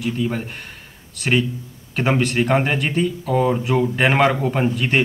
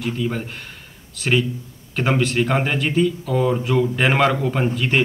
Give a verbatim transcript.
जीती श्री किदम्बी श्रीकांत ने जीती, और जो डेनमार्क ओपन जीते